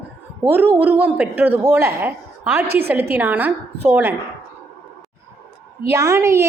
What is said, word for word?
ஒரு உருவம் பெற்றது போல ஆட்சி செலுத்தினானான் சோழன். யானையை